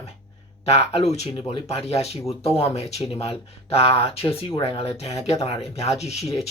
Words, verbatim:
မယ်ဒါအဲ့လိုအခြေအနေပေါ့လေဘာဒီယာရှိကိုတုံးရမယ်အခြေအနေမှာဒါ Chelsea ကိုယ်တိုင်ကလည်းဒဏ်ပြဿနာတွေအများကြီးရှိတဲ့